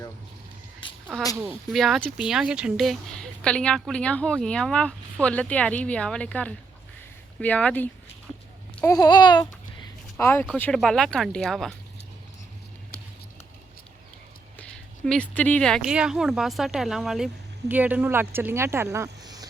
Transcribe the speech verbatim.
ਆਹੋ ਵਿਆਹ 'ਚ ਪੀਆਂਗੇ ਠੰਡੇ। ਕਲੀਆਂ ਕੁਲੀਆਂ ਹੋ ਗਈਆਂ ਵਾ, ਫੁੱਲ ਤਿਆਰੀ ਵਿਆਹ ਵਾਲੇ ਘਰ ਵਿਆਹ ਦੀ। ਓਹੋ ਆਹ ਵੇਖੋ ਛੜਬਾਲਾ ਕਾਂਡਿਆ ਵਾ। ਮਿਸਤਰੀ ਰਹਿ ਗਏ ਆ ਹੁਣ, ਬਸ ਆ ਟੈਲਾਂ ਵਾਲੇ ਗੇਟ ਨੂੰ ਲੱਗ ਚੱਲੀਆਂ ਟੈਲਾਂ।